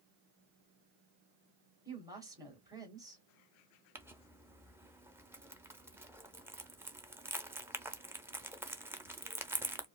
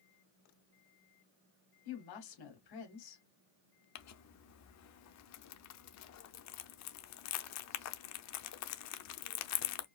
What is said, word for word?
You must know the prince.